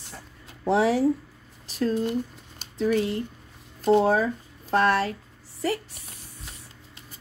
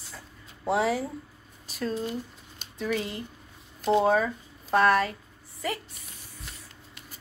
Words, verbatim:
One, two, three, four, five, six.